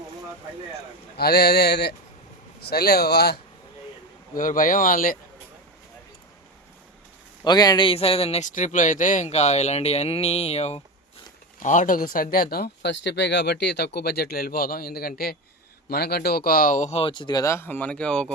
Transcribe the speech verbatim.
అదే అదే అదే సర్లే వా ఎవరి భయం వాళ్ళే. ఓకే అండి, ఈసారి అయితే నెక్స్ట్ ట్రిప్లో అయితే ఇంకా ఇలాంటి అన్నీ ఆటోకు సర్దేద్దాం. ఫస్ట్ ట్రిప్పే కాబట్టి తక్కువ బడ్జెట్లో వెళ్ళిపోదాం. ఎందుకంటే మనకంటూ ఒక ఊహ వచ్చింది కదా, మనకి ఒక